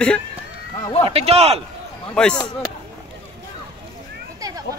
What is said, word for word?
Col. Boys.